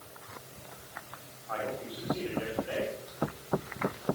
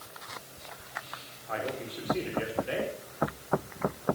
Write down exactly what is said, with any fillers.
I hope you succeeded yesterday.